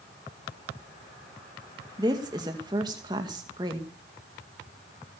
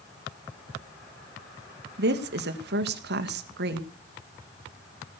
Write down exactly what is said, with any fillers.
This is a first-class grave.